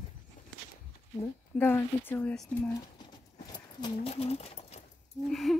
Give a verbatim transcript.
Да? Да, видео я снимаю. Mm-hmm.